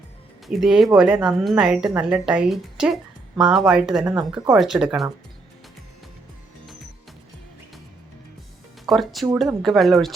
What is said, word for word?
ഇതേപോലെ നന്നായിട്ട് നല്ല ടൈറ്റ് മാവായിട്ട് തന്നെ നമുക്ക് കുഴച്ചെടുക്കണം. കുറച്ചുകൂടി നമുക്ക് വെള്ളം ഒഴിച്ച്